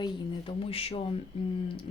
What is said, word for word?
країни, тому що